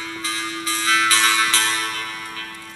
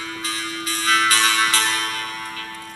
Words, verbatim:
(no speech)